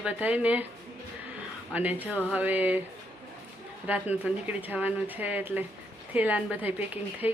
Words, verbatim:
બધાને અને જો હવે રાતનું તો નીકળી જવાનું છે એટલે થેલાને બધા પેકિંગ થઈ